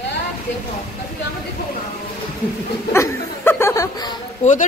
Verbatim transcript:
वो तो